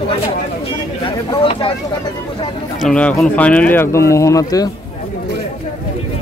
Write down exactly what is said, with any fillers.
এখন ফাইনালি একদম মোহনাতে